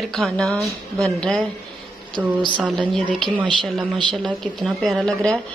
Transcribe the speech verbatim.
खाना बन रहा है तो सालन ये देखिए माशाल्लाह माशाल्लाह कितना प्यारा लग रहा है।